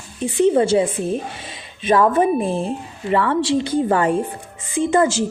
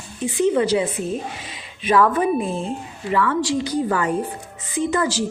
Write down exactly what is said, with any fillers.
इसी वजह से रावण ने राम जी की वाइफ सीता जी